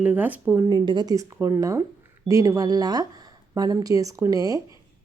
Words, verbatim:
ఫుల్గా స్పూన్ నిండుగా తీసుకున్నాం. దీనివల్ల మనం చేసుకునే